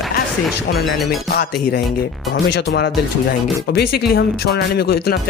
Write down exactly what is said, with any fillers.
ऐसे shonen anime आते ही रहेंगे तो हमेशा तुम्हारा दिल छू जाएंगे। और बेसिकली हम शोनेन एनिमे को इतना